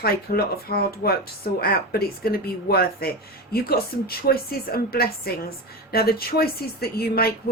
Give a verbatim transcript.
take a lot of hard work to sort out, but it's going to be worth it. You've got some choices and blessings. Now the choices that you make will